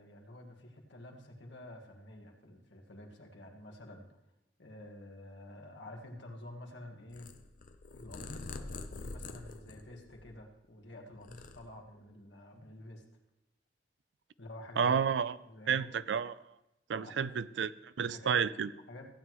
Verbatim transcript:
يعني هو يبقى في حته لمسه كده فنيه في في, في لبسك، يعني مثلا آه عارف انت نظام مثلا ايه القميص مثلا زي فيست كده، ولياقه القميص طالعه من ال- من الفيست، اللي هو حاجات زي اه زي فهمتك اه. انت بتحب ت- تعمل ستايل حاجات كده. حاجات